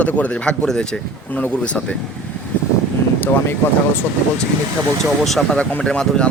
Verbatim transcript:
সাথে করে দিয়েছে, ভাগ করে দিয়েছে অন্যান্য গ্রুপের সাথে। তো আমি কথাগুলো সত্যি বলছি কি মিথ্যা বলছি অবশ্যই আপনারা কমেন্টের মাধ্যমে